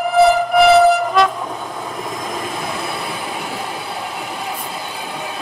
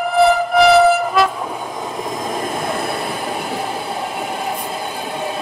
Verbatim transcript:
(no speech)